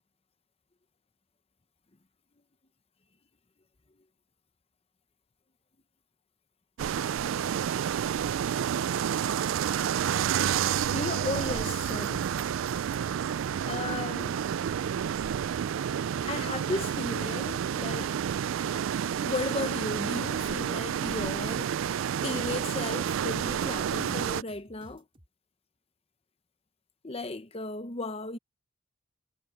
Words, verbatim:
Oh yes, sir. Uh, I have this feeling that what about you? Do you feel like your teenage self would be proud of you right now? Like, uh, wow,